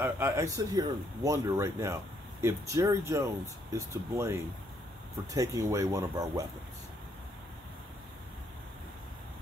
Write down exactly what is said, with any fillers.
I, I sit here and wonder right now, if Jerry Jones is to blame for taking away one of our weapons,